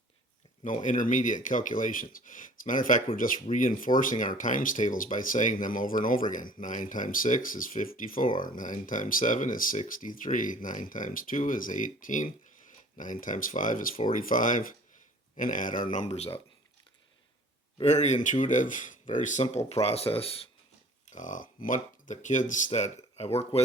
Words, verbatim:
No intermediate calculations. As a matter of fact, we're just reinforcing our times tables by saying them over and over again. nine times six is fifty-four. nine times seven is sixty-three. nine times two is eighteen. nine times five is forty-five. And add our numbers up. Very intuitive, very simple process. Uh, what the kids that I work with